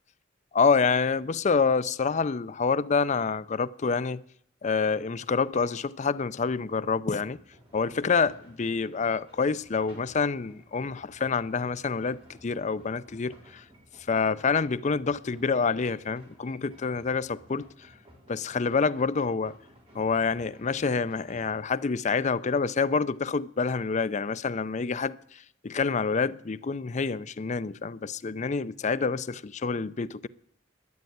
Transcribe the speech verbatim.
آه، يعني بُص هو الصراحة الحوار ده أنا جرّبته يعني آآ، مش جرّبته قصدي شُفت حد من صحابي مجرّبه يعني، هو الفكرة بيبقى كويس لو مثلًا أم حرفيًا عندها مثلًا ولاد كتير أو بنات كتير، ففعلًا بيكون الضغط كبير أوي عليها فاهم، بتكون ممكن ت محتاجة support بس خلّي بالك برضه هو هو يعني ماشي هي م يعني حد بيساعدها وكده، بس هي برضه بتاخد بالها من الولاد، يعني مثلًا لمّا ييجي حد يتكلم على الولاد بيكون هي مش الناني فاهم، بس الناني بتساعدها بس في الشغل البيت وكده.